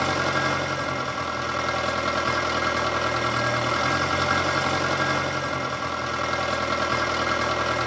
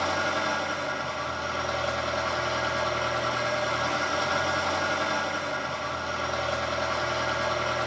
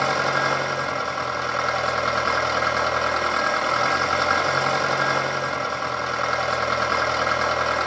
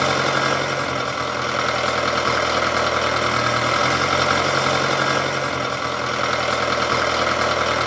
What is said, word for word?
(no speech)